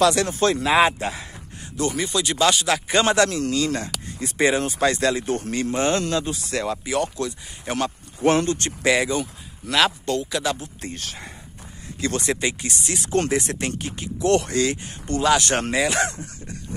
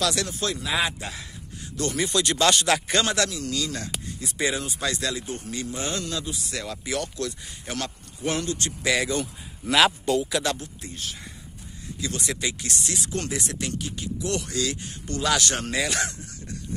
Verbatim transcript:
Rapaz, não foi nada. Dormir foi debaixo da cama da menina, esperando os pais dela ir dormir. Mana do céu, a pior coisa é uma quando te pegam na boca da boteja. Que você tem que se esconder, você tem que, que correr, pular a janela.